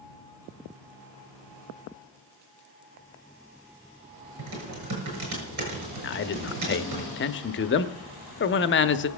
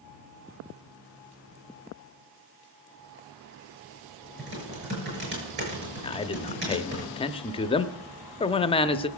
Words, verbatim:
I did not pay any attention to them, for when a man is